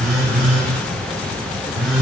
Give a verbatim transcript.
(no speech)